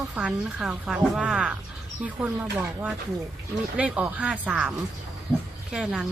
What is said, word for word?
ฝันค่ะฝันว่ามีคนมาบอกว่าถูกเลขออกห้าสามแค่นั้น